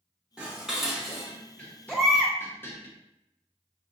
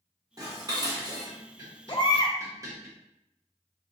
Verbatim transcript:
(no speech)